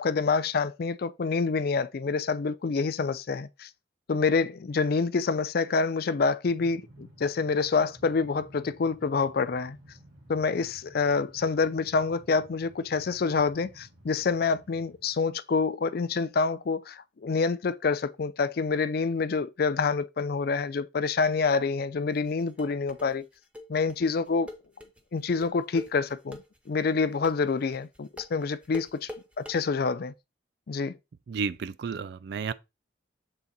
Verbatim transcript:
आपका दिमाग शांत नहीं है तो आपको नींद भी नहीं आती। मेरे साथ बिल्कुल यही समस्या है। तो मेरे जो नींद की समस्या के कारण मुझे बाकी भी जैसे मेरे स्वास्थ्य पर भी बहुत प्रतिकूल प्रभाव पड़ रहा है। तो मैं इस अ, संदर्भ में चाहूँगा कि आप मुझे कुछ ऐसे सुझाव दें, जिससे मैं अपनी सोच को और इन चिंताओं को नियंत्रित कर सकूँ, ताकि मेरे नींद में जो व्यवधान उत्पन्न हो रहा है, जो परेशानियाँ आ रही हैं, जो मेरी नींद पूरी नहीं हो पा रही, मैं इन चीज़ों को इन चीज़ों को ठीक कर सकूँ। मेरे लिए बहुत ज़रूरी है, तो इसमें मुझे प्लीज़ कुछ अच्छे सुझाव दें। जी। जी, बिल्कुल अ, मैं यहाँ